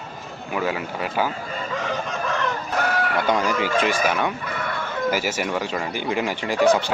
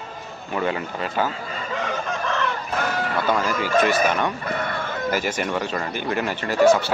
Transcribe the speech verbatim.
మూడు వేలు అంటారు ఎట్లా మొత్తం అనేది మీకు చూపిస్తాను. దయచేసి ఎండ్ వరకు చూడండి. వీడియో నచ్చినట్లయితే సబ్స్క్రైబ్